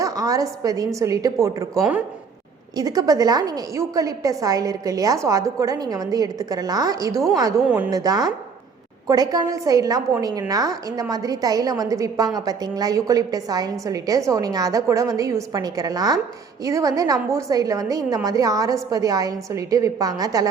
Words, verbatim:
ஆரஸ்பதின்னு சொல்லிட்டு போட்டிருக்கோம். இதுக்கு பதிலாக நீங்கள் யூக்கலிப்டஸ் ஆயில் இருக்குது இல்லையா, ஸோ அது கூட நீங்கள் வந்து எடுத்துக்கிறலாம். இதுவும் அதுவும் ஒன்று தான். கொடைக்கானல் சைட்லாம் போனீங்கன்னா இந்த மாதிரி தைலம் வந்து விற்பாங்க பார்த்தீங்களா, யூக்கலிப்டஸ் ஆயில்னு சொல்லிட்டு. ஸோ நீங்கள் அதை கூட வந்து யூஸ் பண்ணிக்கிறலாம். இது வந்து நம்பூர் சைடில் வந்து இந்த மாதிரி ஆரஸ்பதி ஆயில்னு சொல்லிட்டு விற்பாங்க. தலை